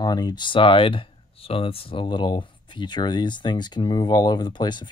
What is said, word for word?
on each side. So that's a little feature. These things can move all over the place if